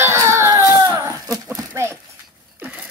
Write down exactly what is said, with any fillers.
Wait.